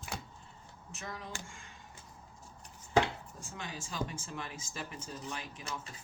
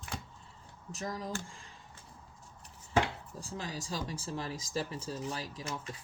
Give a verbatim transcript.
journal. That somebody is helping somebody step into the light, get off the